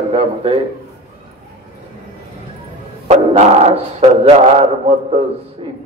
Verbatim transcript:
संघामध्ये पन्नास हजार मत